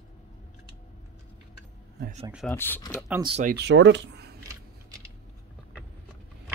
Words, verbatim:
I think that's the inside sorted.